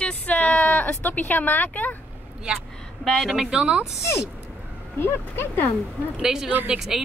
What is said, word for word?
Dus uh, een stopje gaan maken. Ja. Bij de McDonald's. Hey. Leuk, kijk dan. Deze wil niks eten.